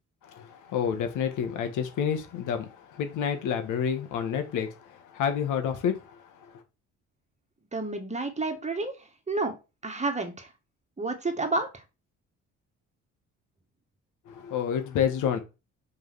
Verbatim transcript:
Oh, definitely. I just finished The Midnight Library on Netflix. Have you heard of it? The Midnight Library? No, I haven't. What's it about? Oh, it's based on